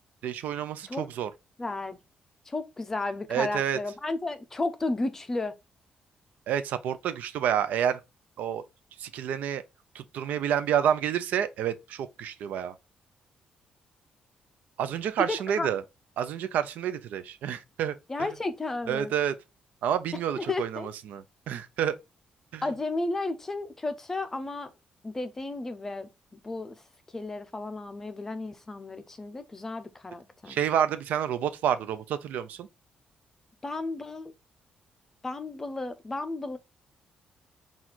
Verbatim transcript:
Thresh oynaması çok Çok zor. güzel. Çok güzel bir Evet, karakter o. evet. Bence çok da güçlü. Evet, support da güçlü bayağı. Eğer o skill'lerini tutturmayı bilen bir adam gelirse evet çok güçlü bayağı. Az önce Bir de ka karşımdaydı. Az önce karşımdaydı Thresh. gerçekten Evet, mi? evet. Ama bilmiyordu çok oynamasını. Acemiler için kötü ama dediğin gibi bu skill'leri falan almayı bilen insanlar için de güzel bir karakter. Şey vardı, bir tane robot vardı. Robotu hatırlıyor musun? Bumble, Bumble'ı, Bumble